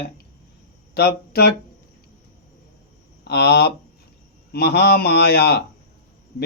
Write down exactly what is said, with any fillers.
तब तक आप महामाया